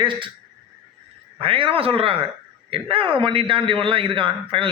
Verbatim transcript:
Taste பயங்கரமாக சொல்கிறாங்க. என்ன பண்ணிட்டான் இவன்லாம் இருக்கான் ஃபைனல்